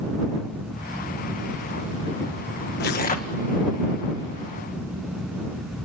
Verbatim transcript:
(no speech)